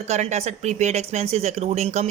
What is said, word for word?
current asset, prepaid expenses, accrued income